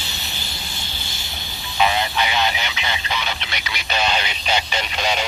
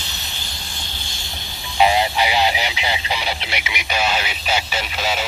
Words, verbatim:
All right, I got Amtrak coming up to make a meet there. I'll have you stacked in for that.